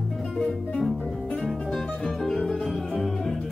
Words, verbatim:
(no speech)